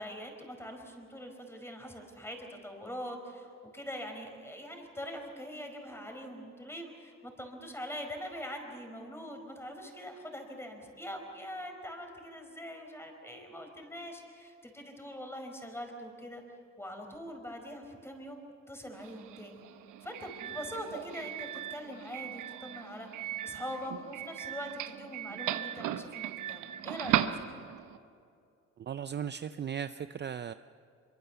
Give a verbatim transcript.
يعني انتوا ما تعرفوش ان طول الفترة دي انا حصلت في حياتي تطورات وكده، يعني يعني بطريقة فكاهية اجيبها عليهم، انتوا ليه ما اطمنتوش عليا؟ ده نبي عندي مولود، ما تعرفوش كده؟ خدها كده يعني يا يا انت عملت كده ازاي مش عارف ايه، ما قلتلناش. تبتدي تقول والله انشغلت وكده، وعلى طول بعديها في كام يوم اتصل عليهم تاني. فانت ببساطة كده انت بتتكلم عادي وتطمن على اصحابك، وفي نفس الوقت بتديهم المعلومة اللي انت مكسوف انك تتابعها. ايه رأيك في الفكرة؟ والله العظيم أنا شايف إن هي فكرة